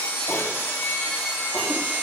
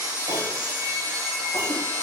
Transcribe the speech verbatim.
(no speech)